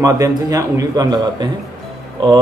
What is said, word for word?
माध्यम से यहाँ उंगली पर हम लगाते हैं और